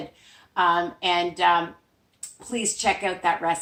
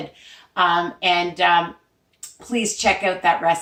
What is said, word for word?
Um, and um, please check out that recipe.